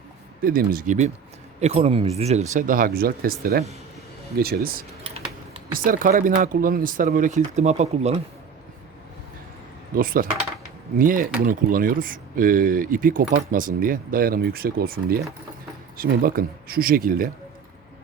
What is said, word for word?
Dediğimiz gibi ekonomimiz düzelirse daha güzel testlere geçeriz. İster karabina kullanın, ister böyle kilitli mapa kullanın. Dostlar, niye bunu kullanıyoruz? Ee, ipi kopartmasın diye, dayanımı yüksek olsun diye. Şimdi bakın şu şekilde